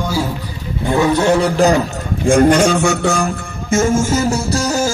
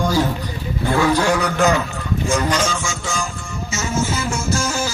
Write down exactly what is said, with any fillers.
نرجع للدم والمال فالدم يوم خلطان